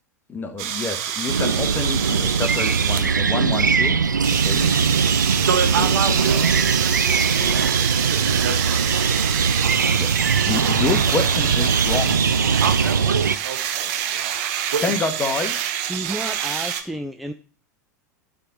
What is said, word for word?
No, yes, you can open chapter one, uh, one, one, two. Okay. So if Allah will, your question is wrong. Okay, what is it? Can God die? She's not asking in